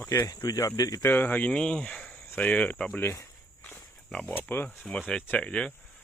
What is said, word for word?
Okey, tu je update kita hari ni. Saya tak boleh nak buat apa, semua saya check je.